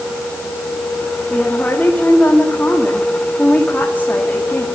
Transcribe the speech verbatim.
We had hardly turned on the common when we caught sight, I think,